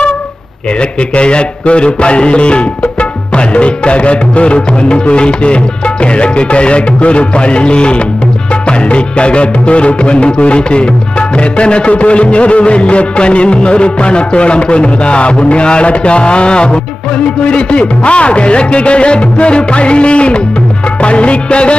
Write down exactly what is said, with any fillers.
കിഴക്ക് കിഴക്കൊരു പള്ളി, പള്ളിക്കകത്തൊരു പൊൻകുരിശ്. കിഴക്ക് കിഴക്കൊരു പള്ളി, പള്ളിക്കകത്തൊരു പൊൻകുരിശ്. ബെത്തനത്ത് പൊലിഞ്ഞൊരു വല്യപ്പൻ, ഇന്നൊരു പണത്തോളം പൊന്നുതാ പുണ്യാളച്ചാവും പൊൻകുരിശ്. ആ കിഴക്ക് കിഴക്കൊരു പള്ളി, പള്ളിക്കക